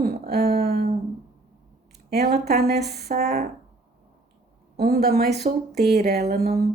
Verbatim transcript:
uh, ela tá nessa onda mais solteira, ela não